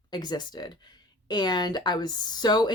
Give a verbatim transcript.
existed. And I was so